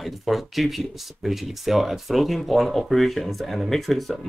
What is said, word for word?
for G P Us, which excel at floating point operations and matrix